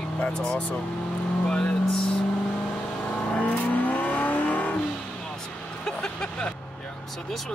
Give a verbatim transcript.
That's awesome. But it's awesome. Yeah, so this was